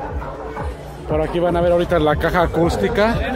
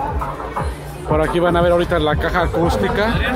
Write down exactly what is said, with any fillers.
Por aquí van a ver ahorita la caja acústica.